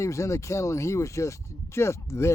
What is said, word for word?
He was in the kennel and he was just, just there.